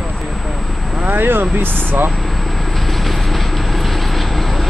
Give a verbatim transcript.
Már jön vissza.